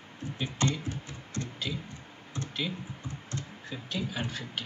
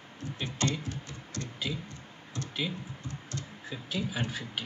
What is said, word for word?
fifty, fifty, fifty, fifty and fifty.